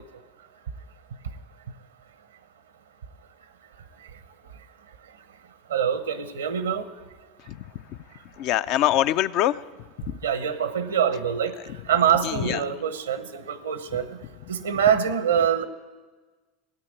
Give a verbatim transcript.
Hello, can you hear me, bro? Yeah, am I audible, bro? Yeah, you're perfectly audible. Like, I'm asking you Yeah. a question, simple question. Just imagine uh,